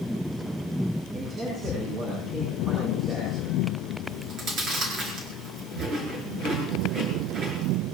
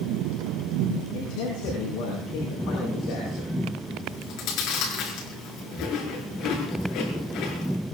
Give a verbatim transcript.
In ten seventy-one came the final disaster.